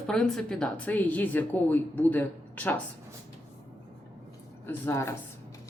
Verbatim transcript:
В принципі, да, це її зірковий буде час. Зараз